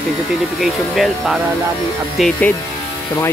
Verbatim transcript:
Hit the notification bell para lagi updated sa mga